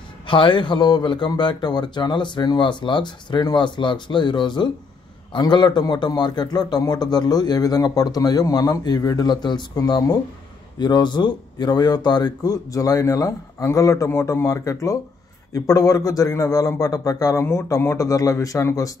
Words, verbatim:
Hi hello welcome back to our channel Srinivas vlogs. Srinivas వ్లాగ్స్లో ఈరోజు అంగళ్ళ tomato మార్కెట్లో tomato ధరలు ఏ విధంగా పడుతున్నాయో మనం ఈ వీడియోలో తెలుసుకుందాము. ఈరోజు ఇరవయో తారీఖు జూలై నెల అంగళ్ళ టమోటా మార్కెట్లో ఇప్పటి వరకు జరిగిన వేలంపాట ప్రకారము టమోటా ధరల విషయానికి వస్తే